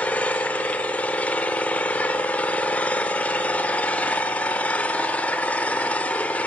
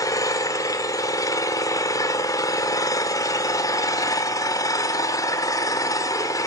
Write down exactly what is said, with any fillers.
(no speech)